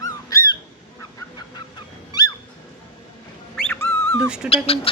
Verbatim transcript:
দুষ্টুটা কিন্তু